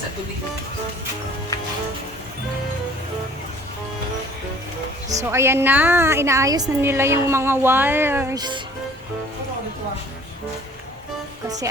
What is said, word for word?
Sa tubig. So ayan na, inaayos na nila yung mga wires. Kasi